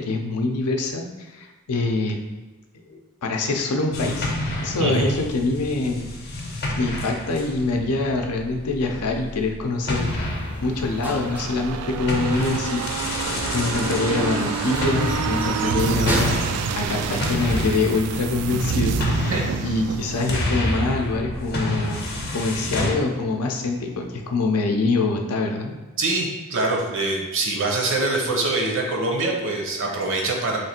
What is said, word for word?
es muy diversa, eh, para ser solo un país. Eso es lo que a mí me, me impacta y me haría realmente viajar y querer conocer muchos lados, no solamente como uno decir, me encantaría ir a Barranquilla, me encantaría ir a Cartagena, quedé ultra convencido. Y quizás es como más lugares como, como Ciudad o como más céntrico, que es como Medellín o Bogotá, ¿verdad? Sí, claro. Eh, si vas a hacer el esfuerzo de ir a Colombia, pues aprovecha para